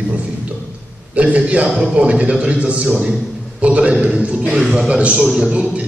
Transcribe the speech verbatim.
di profitto. L'F D A propone che le autorizzazioni potrebbero in futuro riguardare solo gli adulti